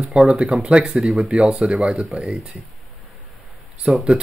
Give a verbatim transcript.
part of the complexity would be also divided by eighty. So the